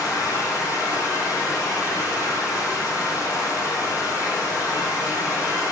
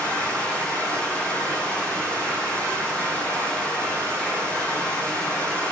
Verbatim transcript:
(no speech)